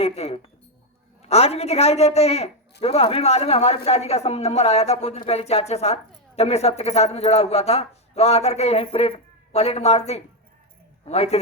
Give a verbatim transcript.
थे, आज भी दिखाई देते हैं। देखो हमें मालूम है, हमारे पिताजी का नंबर आया था कुछ दिन पहले चार छह साल, जब मैं सत्य के साथ में जुड़ा हुआ था, तो आकर के यहीं प्लेट पलेट मार दी, वहीं